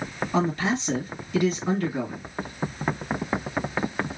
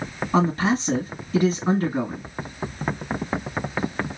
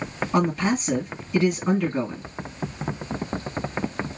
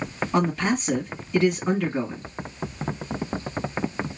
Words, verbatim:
On the passive, it is undergoing.